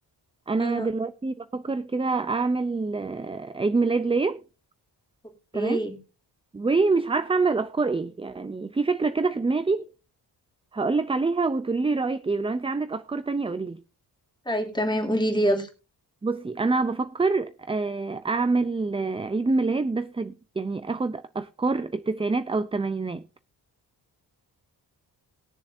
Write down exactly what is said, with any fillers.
أنا اه. دلوقتي بافكّر كده أعمل آه، عيد ميلاد ليّا، تمام، اوكي. ومش عارفة أعمل أفكار إيه، يعني في فكرة كده في دماغي هاقول لِك عليها وتقولي لي رأيِك إيه، ولو أنتِ عندِك أفكار تانية قولي لي. طيب تمام، قولي لي يلا. بُصّي، أنا بافكّر آآ أعمل آه، عيد ميلاد بس ج يعني آخُد أفكار التسعينات أو التمانينات.